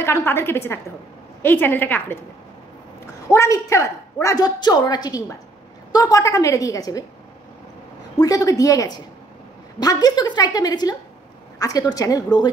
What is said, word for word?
কারণ তাদেরকে বেঁচে থাকতে হবে এই চ্যানেলটাকে আঁকড়ে ধরে। ওরা মিথ্যাবাদী, ওরা জোচ্চোর, ওরা চিটিংবাজ। তোর ক টাকা মেরে দিয়ে গেছে বে? উল্টে তোকে দিয়ে গেছে। ভাগ্যিস তোকে স্ট্রাইকটা মেরেছিল, আজকে তোর চ্যানেল গ্রো হয়ে